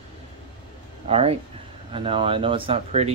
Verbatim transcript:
All right, I know, I know it's not pretty.